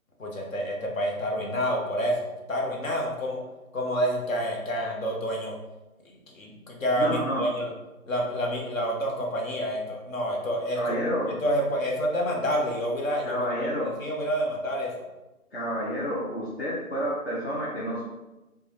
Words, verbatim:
Pucha, este, este país está arruinado por eso, está arruinado. ¿Cómo, cómo es que, hay- que hayan dos dueños y, y que hagan No, mismo no, dueño la- la mi- las dos compañías? Esto, no, esto, esto, caballero, esto es, pues, eso es demandable. Yo hubiera, yo, yo, caballero, sí, yo hubiera demandar eso. caballero, usted fue la persona que nos